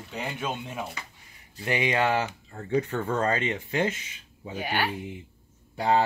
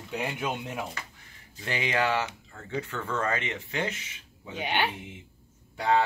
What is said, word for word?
banjo minnow. They uh, are good for a variety of fish, whether yeah. it be bass,